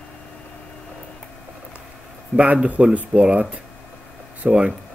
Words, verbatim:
بعد دخول السبورات سواء